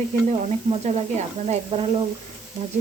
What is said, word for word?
খেলে অনেক মজা লাগে। আপনারা একবার হলেও ভাজি